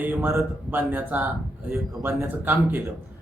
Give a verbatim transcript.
इमारत बांधण्याचा एक बांधण्याचं काम केलं